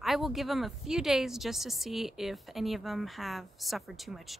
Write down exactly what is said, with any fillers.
I will give them a few days just to see if any of them have suffered too much